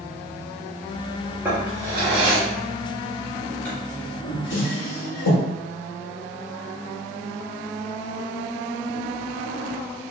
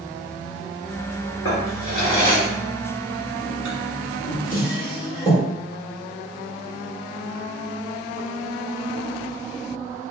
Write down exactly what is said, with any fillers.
(no speech)